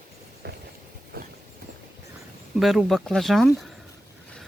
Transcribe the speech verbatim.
Беру баклажан.